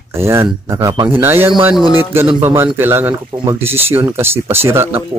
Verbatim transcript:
Ayan, nakapanghinayang man, ngunit ganun pa man, kailangan ko pong magdesisyon kasi pasira na po